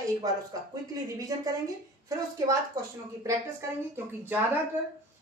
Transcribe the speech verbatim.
एक बार उसका quickly revision करेंगे, फिर उसके बाद क्वेश्चनों की प्रैक्टिस करेंगे, क्योंकि ज्यादातर